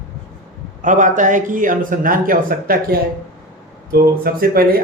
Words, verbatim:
अब आता है कि अनुसंधान की आवश्यकता क्या है। तो सबसे पहले